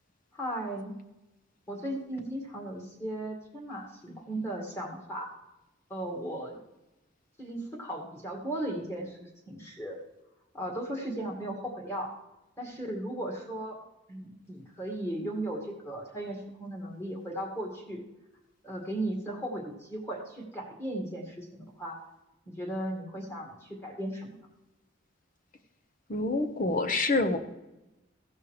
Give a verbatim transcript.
嗨，我最近经常有些天马行空的想法。呃，我最近思考比较多的一件事情是，呃，都说世界上没有后悔药，但是如果说，嗯，你可以拥有这个穿越时空的能力，回到过去，呃，给你一次后悔的机会，去改变一件事情的话，你觉得你会想去改变什么呢？如果是我